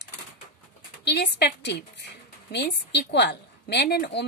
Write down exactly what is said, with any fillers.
Irrespective means equal. Men and women